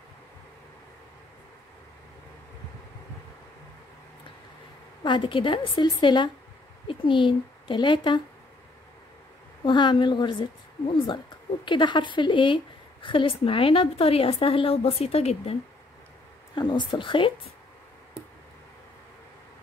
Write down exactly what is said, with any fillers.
بعد كده سلسلة اتنين تلاتة، وهعمل غرزة منزلقة. وبكده حرف الايه خلص معانا بطريقة سهلة وبسيطة جدا. هنقص الخيط